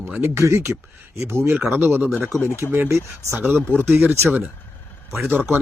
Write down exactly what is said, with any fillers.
അനുഗ്രഹിക്കും. ഈ ഭൂമിയിൽ കടന്നു വന്ന് നിനക്കും എനിക്കും വേണ്ടി സകലതും പൂർത്തീകരിച്ചവന് വഴി തുറക്കുവാൻ